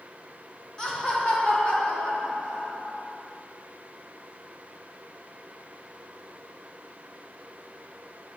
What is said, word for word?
(no speech)